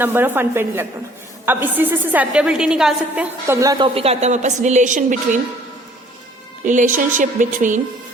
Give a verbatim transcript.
Number of unpaired electron. अब इसी से ससेप्टेबिलिटी निकाल सकते हैं। तो अगला टॉपिक आता है हमारे पास रिलेशन बिटवीन रिलेशनशिप बिटवीन